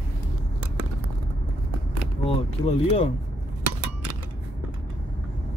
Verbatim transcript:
Ó, aquilo ali, ó.